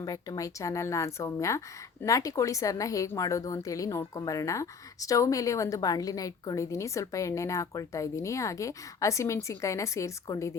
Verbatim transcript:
Back to my channel. ನಾನು ಸೌಮ್ಯ. ನಾಟಿ ಕೋಳಿ ಸಾರನ್ನ ಹೇಗೆ ಮಾಡೋದು ಅಂತೇಳಿ ನೋಡ್ಕೊಂಬರೋಣ. ಸ್ಟವ್ ಮೇಲೆ ಒಂದು ಬಾಣಲಿನ ಇಟ್ಕೊಂಡಿದ್ದೀನಿ. ಸ್ವಲ್ಪ ಎಣ್ಣೆನ ಹಾಕ್ಕೊಳ್ತಾ ಇದ್ದೀನಿ. ಹಾಗೆ ಹಸಿಮೆಣಸಿನ್ಕಾಯಿನ ಸೇರಿಸ್ಕೊಂಡಿದ್ದೀನಿ.